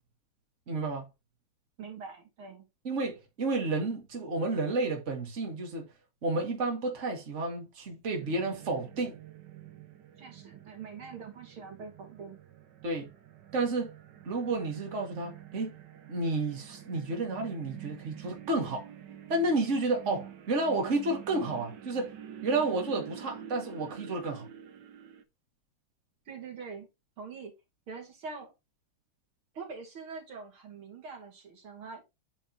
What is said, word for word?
你明白吗？明白，对，因为因为人这个我们人类的本性就是我们一般不太喜欢去被别人否定。确实，对，每个人都不喜欢被否定。对，但是如果你是告诉他，哎，你你觉得哪里你觉得可以做得更好，那那你就觉得哦，原来我可以做得更好啊，就是原来我做的不差，但是我可以做得更好。对对对，同意。尤其是像，特别是那种很敏感的学生啊，